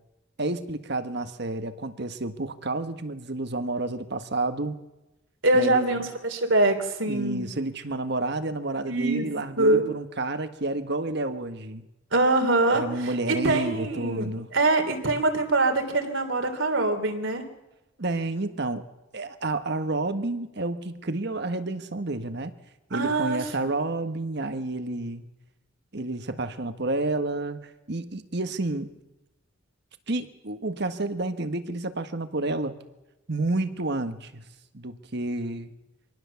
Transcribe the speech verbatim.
É explicado na série, aconteceu por causa de uma desilusão amorosa do passado, Eu né? já vi Ele, uns flashbacks, sim. isso, ele tinha uma namorada e a namorada dele largou ele por Isso. um cara que era igual ele é hoje. Era Aham. E mulherengo, tem, tudo. é, e tem uma temporada que ele namora com a Robin, né? Bem, então, é, a, a Robin é o que cria a redenção dele, né? Ele Ah, conhece a Robin, aí ele, ele se apaixona por ela, e, e, e, assim, fi- o o que a série dá a entender é que ele se apaixona por ela muito antes do que